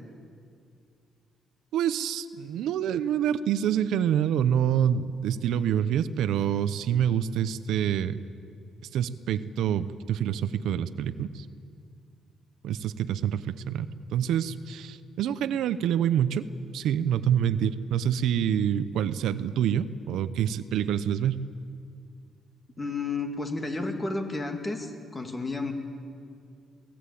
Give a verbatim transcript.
Pues no de, no de artistas en general o no de estilo biografías, pero sí me gusta este, este aspecto un poquito filosófico de las películas. Estas que te hacen reflexionar. Entonces, es un género al que le voy mucho. Sí, no te voy a mentir. No sé si cuál sea el tuyo o qué películas sueles ver. Mm, pues mira, yo recuerdo que antes consumía